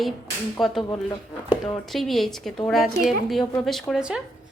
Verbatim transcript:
কত বললো, তো থ্রি বিএইচকে। তো ওরা আজকে গৃহপ্রবেশ করেছে,